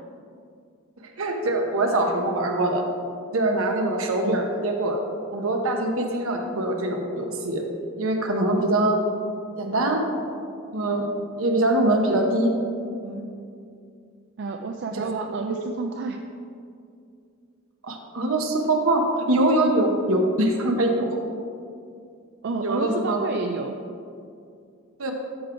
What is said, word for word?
就是我小时候玩过的，就是拿那种手柄儿贴过，很多大型飞机上也会有这种游戏，因为可能比较简单，嗯，也比较入门比较低，嗯，呃，我小时候玩俄罗斯方块。俄罗斯方块儿有有有有，那上面有哦，俄罗斯方有俄罗斯方块。块也有。对，